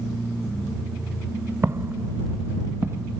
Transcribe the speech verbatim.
(no speech)